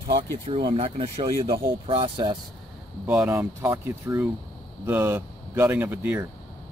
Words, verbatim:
talk you through. I'm not going to show you the whole process, but um, talk you through the gutting of a deer.